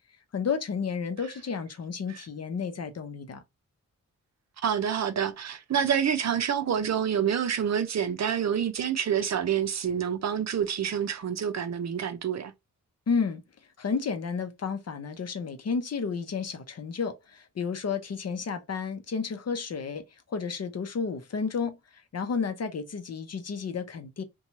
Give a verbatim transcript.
很多成年人都是这样重新体验内在动力的。好的，好的。那在日常生活中，有没有什么简单、容易坚持的小练习，能帮助提升成就感的敏感度呀？嗯，很简单的方法呢，就是每天记录一件小成就，比如说提前下班、坚持喝水，或者是读书五分钟，然后呢，再给自己一句积极的肯定。